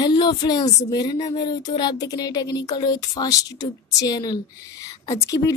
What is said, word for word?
Hello friends, मेरा नाम है रोहित और आप देख रहे हैं technical Rohit fast YouTube channel. आज की वीडियो